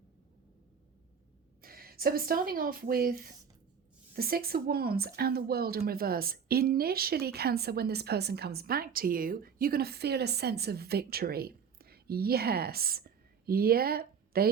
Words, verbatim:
So we're starting off with the Six of Wands and the World in reverse. Initially, Cancer, when this person comes back to you, you're going to feel a sense of victory. Yes. Yeah.